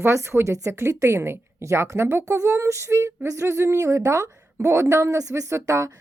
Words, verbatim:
У вас сходяться клітини як на боковому шві, ви зрозуміли, да? Бо одна в нас висота,